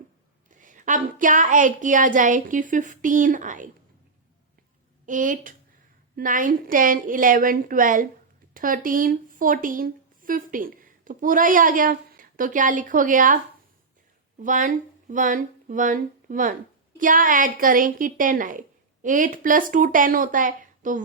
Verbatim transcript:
अब क्या ऐड किया जाए कि फिफ्टीन आए, eight, nine, ten, eleven, twelve, thirteen, fourteen, fifteen, तो पूरा ही आ गया। तो क्या लिखोगे आप, वन वन वन वन। क्या ऐड करें कि टेन आए, एट प्लस टू टेन होता है,